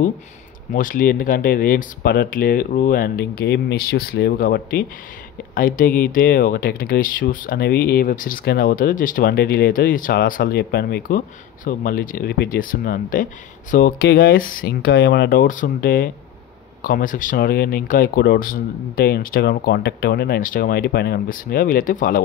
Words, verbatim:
Mostly ఎందుకంటే rains పడట్లేరు and ఇంకేం issues లేవు కాబట్టి అయితే అయితే ఒక టెక్నికల్ ఇష్యూస్ అనేవి ఏ వెబ్ సిరీస్ కైనా అవుతుంది, జస్ట్ వన్ డే డిలే అవుతుంది. ఇది చాలాసార్లు చెప్పాను మీకు, సో మళ్ళీ రిపీట్ చేస్తున్నా అంతే. సో ఓకే గైస్, ఇంకా ఏమైనా డౌట్స్ ఉంటే కామెంట్ సెక్షన్లో అడిగండి. ఇంకా ఎక్కువ డౌట్స్ ఉంటే ఇన్స్టాగ్రామ్లో కాంటాక్ట్ అవ్వండి. నా ఇన్స్టాగ్రామ్ ఐడి పైన కనిపిస్తుంది, వీలైతే ఫాలో